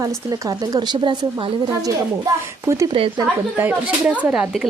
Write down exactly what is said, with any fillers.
పాలిస్తున్న కారణంగా వృషభ రాశి మాలవ్య రాజ్యాంగము పూర్తి ప్రయత్నాలు పొందుతాయి. వృషభ రాశి వారి ఆర్థిక